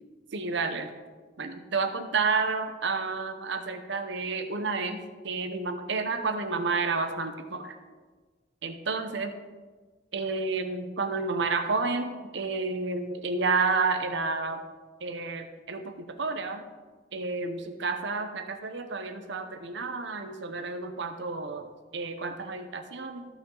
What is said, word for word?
Sí, dale. Bueno, te voy a contar ah, acerca de una vez que mi mamá, era cuando mi mamá era bastante joven. Entonces, eh, cuando mi mamá era joven, eh, ella era, eh, era un poquito pobre, ¿verdad? Eh, su casa, la casa de ella todavía no estaba terminada, y solo eran unos cuantos, eh, cuantas habitaciones.